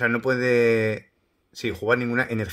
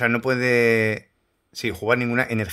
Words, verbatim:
O sea, no puede... Sí, jugar ninguna energía.